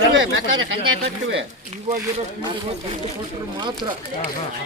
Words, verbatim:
ಬೇಕಾದ್ರೆ ಕಂದಾಯ ಕಟ್ಟುವೆ. ಇವಾಗ ಮಾತ್ರ